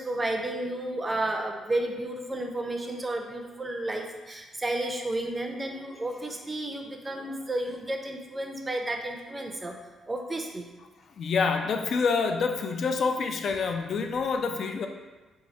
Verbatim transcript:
providing you uh, very beautiful informations or beautiful lifestyle is showing them, then you obviously you becomes uh, you get influenced by that influencer, obviously. Yeah, the few uh, the futures of Instagram. Do you know the future?